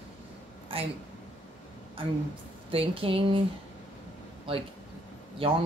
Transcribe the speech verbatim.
I'm, I'm thinking, like, y'all